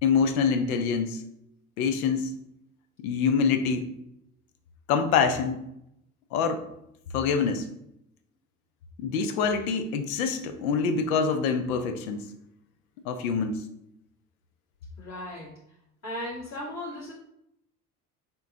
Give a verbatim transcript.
emotional intelligence, patience, humility, compassion, or forgiveness. These qualities exist only because of the imperfections of humans. Right. And somehow this